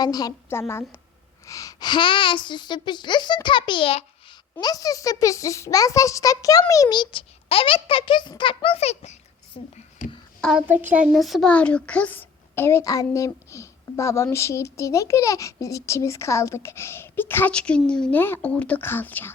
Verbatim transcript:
Ben hep zaman. He, süslü püslüsün tabii. Ne süslü püslüsün? Ben saç takıyor muyum hiç? Evet takıyorsun, takmasın. Alttakiler nasıl bağırıyor kız? Evet annem babam işe gittiğine göre biz ikimiz kaldık. Birkaç günlüğüne orada kalacağız.